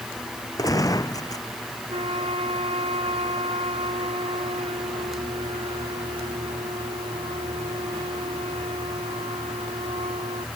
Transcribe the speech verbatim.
(no speech)